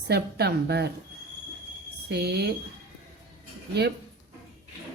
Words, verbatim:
September. சே எப்